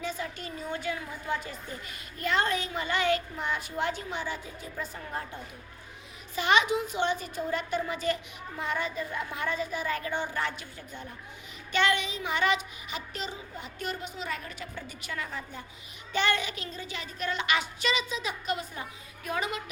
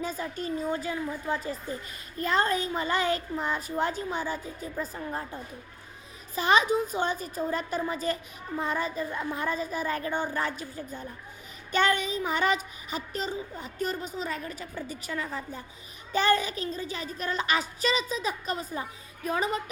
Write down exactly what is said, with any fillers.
साठी नियोजन महत्त्वाचे असते. यावेळी मला एक मा शिवाजी महाराजांचे प्रसंग आठवतो. सहा जून सोळाशे चौऱ्याहत्तर मध्ये महाराज महाराजाचा रायगडावर राज्याभिषेक झाला. त्यावेळी महाराज हत्तीवर हत्तीवर बसून रायगडच्या प्रदक्षिणा घातल्या. त्यावेळी एक इंग्रजी अधिकाऱ्याला आश्चर्याचा धक्का बसला. एवढं मोठं